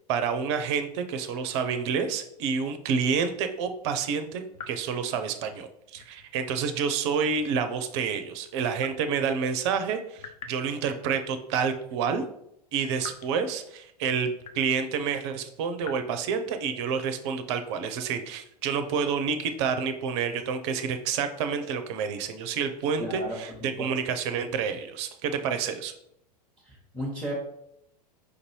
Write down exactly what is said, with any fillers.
para un agente que solo sabe inglés y un cliente o paciente que solo sabe español. Entonces yo soy la voz de ellos. El agente me da el mensaje, yo lo interpreto tal cual y después el cliente me responde o el paciente y yo lo respondo tal cual. Es decir, yo no puedo ni quitar ni poner, yo tengo que decir exactamente lo que me dicen. Yo soy el puente Claro, por de supuesto. comunicación entre ellos. ¿Qué te parece eso? Muy chévere.